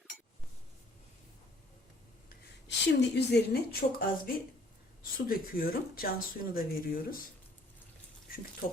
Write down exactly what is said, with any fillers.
Şimdi üzerine çok az bir su döküyorum. Can suyunu da veriyoruz. Çünkü top